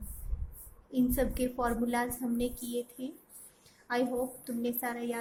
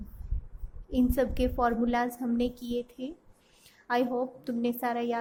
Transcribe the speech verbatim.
इन सब के फॉर्मूलाज हमने किए थे। आई होप तुमने सारा याद